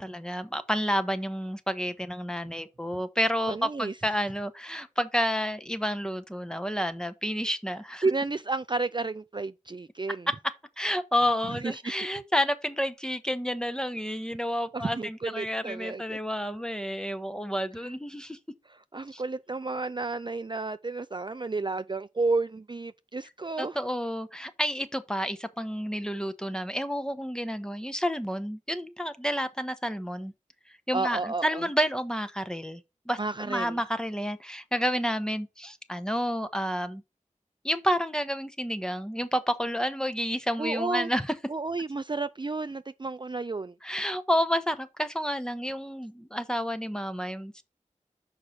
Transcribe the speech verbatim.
Talaga pa panlaban yung spaghetti ng nanay ko. Pero Panis. kapagka ano, pagka ibang luto na, wala na, finish na. Pinanis ang kare-kareng fried chicken. Oo, na sana fin-fried chicken niya na lang, eh, ginawa pa Ang kasing kulit kare-kare nito talaga. ni mama, eh, ewan ko ba dun. Ang kulit ng mga nanay natin 'no, sa'kin manilagang corned beef, Diyos ko. Totoo. Ay ito pa, isa pang niluluto namin, ewan ko kung ginagawa niyo, yung salmon, yung ta delata na salmon, yung ma Oo, oo. salmon ba yun o mackerel? Basta ma Mackerel. mackerel 'yan. Gagawin namin ano, um, yung parang gagawing sinigang, yung papakuluan mo, igigisa mo yung Oo. ano Oo, masarap yun, natikman ko na yun. Oo, masarap kaso nga lang yung asawa ni mama yung